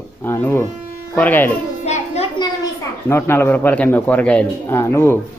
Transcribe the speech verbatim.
నువ్వు కూరగాయలు నూట నలభై రూపాయలకి అమ్మే కూరగాయలు నువ్వు